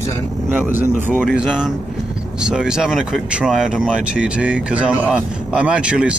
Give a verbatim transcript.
That was in the forty zone. So he's having a quick try out of my T T because I'm, I'm I'm actually